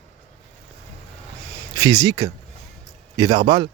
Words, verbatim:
פיזיקה, y verbal.